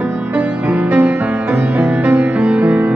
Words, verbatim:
(no speech)